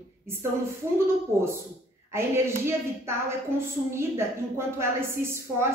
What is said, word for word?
estão no fundo do poço. A energia vital é consumida enquanto elas se esforçam